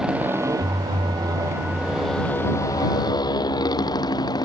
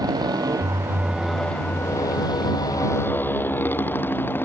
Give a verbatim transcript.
(no speech)